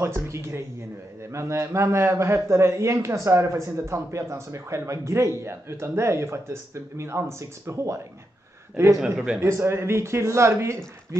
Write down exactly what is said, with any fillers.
har inte så mycket grejer nu. Men, men vad heter det? Egentligen så är det faktiskt inte tandpetaren som är själva grejen. Utan det är ju faktiskt min ansiktsbehåring. Det är det som är problemet. Det är så, vi killar, vi, vi